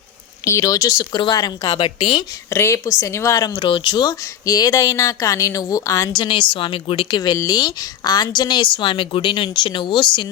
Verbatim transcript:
ఈరోజు శుక్రవారం కాబట్టి రేపు శనివారం రోజు ఏదైనా కానీ నువ్వు ఆంజనేయ స్వామి గుడికి వెళ్ళి ఆంజనేయ స్వామి గుడి నుంచి నువ్వు